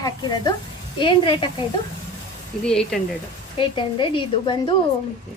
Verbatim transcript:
ಹಾಕಿರೋದು. ಏನು ರೇಟ್ ಅಕ್ಕ ಇದು? ಇದು ಏಯ್ಟ್ ಹಂಡ್ರೆಡ್ ಏಯ್ಟ್ ಹಂಡ್ರೆಡ್ ಇದು ಬಂದು